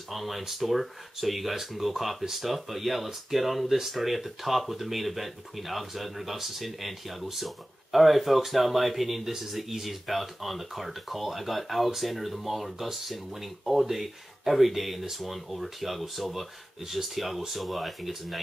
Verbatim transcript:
online store, so you guys can go cop his stuff. But yeah, let's get on with this, starting at the top with the main event between Alexander Gustafsson and Thiago Silva. Alright folks, now in my opinion, this is the easiest bout on the card to call. I got Alexander the Mauler Gustafsson winning all day, every day in this one over Thiago Silva. It's just Thiago Silva, I think it's a nice